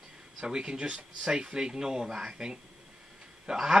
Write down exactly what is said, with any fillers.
So we can just safely ignore that, I think. But I